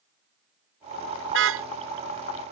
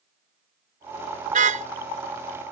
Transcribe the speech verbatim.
(no speech)